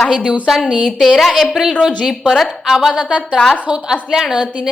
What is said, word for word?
काही दिवसांनी तेरा एप्रिल रोजी परत आवाजाचा त्रास होत असल्यानं तिने